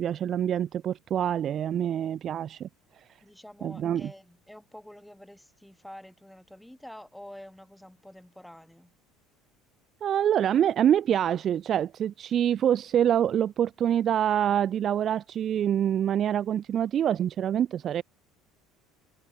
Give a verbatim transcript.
piace l'ambiente portuale, a me piace. È Diciamo vera- è, è un po' quello che vorresti fare tu nella tua vita o è una cosa un po' temporanea? Allora, a me, a me piace, cioè se ci fosse la- l'opportunità di lavorarci in maniera continuativa, sinceramente sarei